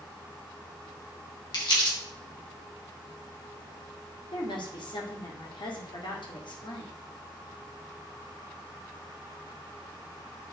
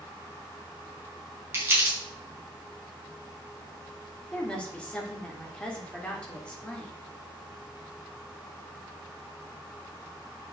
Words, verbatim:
There must be something that my cousin forgot to explain.